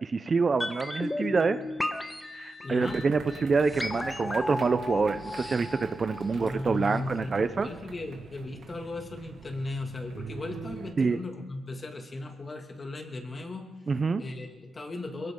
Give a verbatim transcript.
Y si sigo abandonando mis actividades, hay una pequeña posibilidad de que me manden con otros malos jugadores. No sé si has visto que te ponen como un gorrito blanco en la cabeza. Sí, que he visto algo de eso en internet, o sea, porque igual estaba investigando, sí. Como empecé recién a jugar G T A Online de nuevo, uh-huh. eh, estaba viendo todo